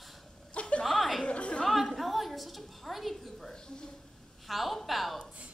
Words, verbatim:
My God, Ella, you're such a party pooper. How about